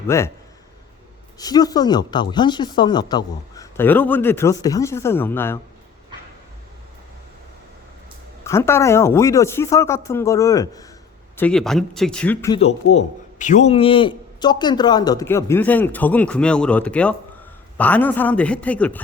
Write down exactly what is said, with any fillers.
왜? 실효성이 없다고, 현실성이 없다고. 자, 여러분들이 들었을 때 현실성이 없나요? 간단해요. 오히려 시설 같은 거를 저기 만, 저기 지을 필요도 없고, 비용이 적게 들어가는데 어떻게 해요? 민생 적은 금액으로 어떻게 해요? 많은 사람들이 혜택을 받